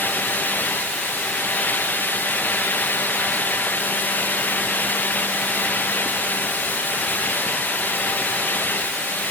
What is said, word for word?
(no speech)